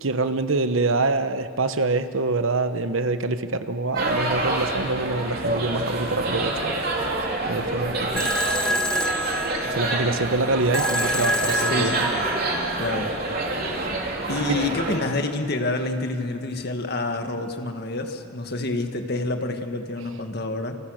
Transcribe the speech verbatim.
que realmente le da espacio a esto, ¿verdad? En vez de calificar como, ah, bueno, una relación con la familia más bonita que he hecho. Es la explicación de la realidad y ¿Y qué opinas de integrar la inteligencia artificial a robots humanoides? No sé si viste Tesla, por ejemplo, tiene unos cuantos ahora.